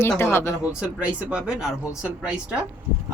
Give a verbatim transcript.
নিতে হবে, হোলসেল প্রাইসে পাবেন। আর হোলসেল প্রাইসটা